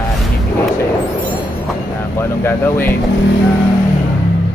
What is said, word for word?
uh, ibibigay sa'yo uh, kung anong gagawin, uh,